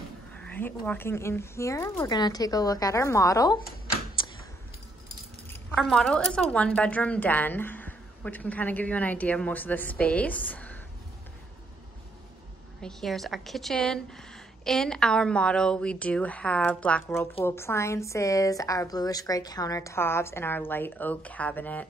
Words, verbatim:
All right, walking in here, we're gonna take a look at our model. Our model is a one bedroom den, which can kind of give you an idea of most of the space. Right here's our kitchen. In our model, we do have black Whirlpool appliances, our bluish gray countertops, and our light oak cabinet.